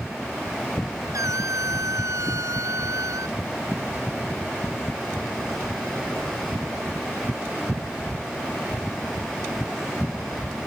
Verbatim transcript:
(no speech)